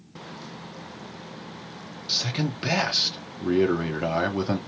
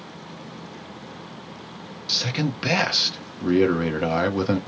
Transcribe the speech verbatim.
Second best, reiterated I with an